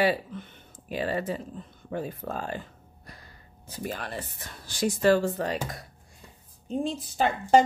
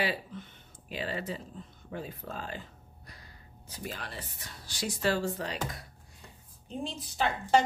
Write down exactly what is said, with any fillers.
yeah, that didn't really fly, to be honest. She still was like, you need to start